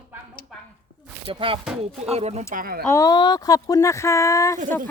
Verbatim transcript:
เจ้าภาพผู้ผู้เอิ้นวันนมปังอะไรอ๋อขอบคุณนะคะ